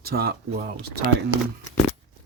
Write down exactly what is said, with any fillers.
top where I was tightening them.